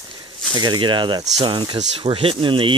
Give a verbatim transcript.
I got to get out of that sun because we're hitting in the